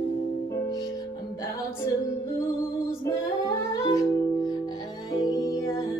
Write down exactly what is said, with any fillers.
I'm about to lose my